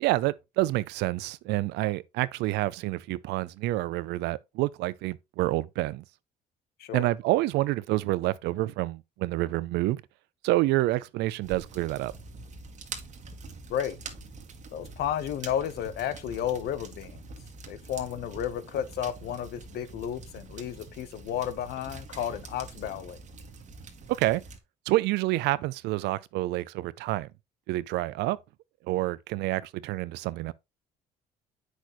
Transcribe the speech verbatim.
Yeah, that does make sense, and I actually have seen a few ponds near our river that look like they were old bends. And Sure. I've always wondered if those were left over from when the river moved, so your explanation does clear that up. Great. Those ponds you notice are actually old river bends. They form when the river cuts off one of its big loops and leaves a piece of water behind called an oxbow lake. Okay, so what usually happens to those oxbow lakes over time? Do they dry up, or can they actually turn into something else?